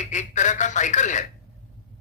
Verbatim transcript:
एक तरह का साइकिल है